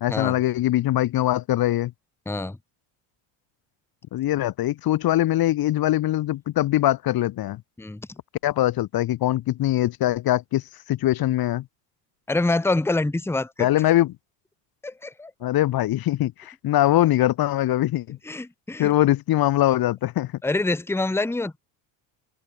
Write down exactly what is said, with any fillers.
ऐसा ना हाँ लगे कि बीच में भाई क्यों बात कर रही है। हाँ। बस ये रहता है, एक सोच वाले मिले एक एज वाले मिले तो तब तब भी बात कर लेते हैं। हम्म। क्या पता चलता है कि कौन कितनी एज का है, क्या किस सिचुएशन में है। अरे मैं तो अंकल आंटी से बात पहले करता मैं भी, अरे भाई ना वो नहीं करता मैं कभी। फिर वो रिस्की मामला हो जाता है। अरे रिस्की मामला नहीं होता।